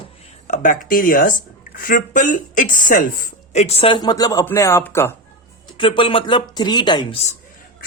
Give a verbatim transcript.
bacterias triple itself, itself मतलब अपने आप का, ट्रिपल मतलब थ्री टाइम्स,